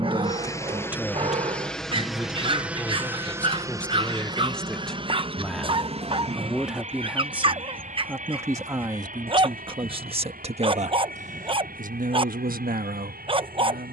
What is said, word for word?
Unperturbed. Forced away against it. Man would have been handsome had not his eyes been too closely set together. His nose was narrow, and